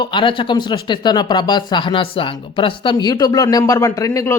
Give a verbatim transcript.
అరాచకం సృష్టిస్తున్న ప్రభాస్ సహనా సాంగ్ ప్రస్తుతం యూట్యూబ్ లో నెంబర్ వన్ ట్రెండింగ్ లో